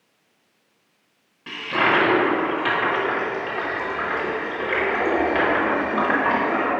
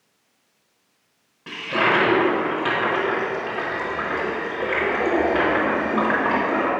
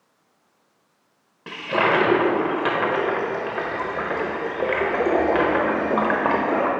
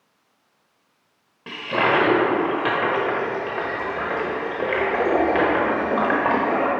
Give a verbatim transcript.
(no speech)